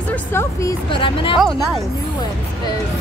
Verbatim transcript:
These are Sophie's, but I'm gonna have oh, to nice. get new ones because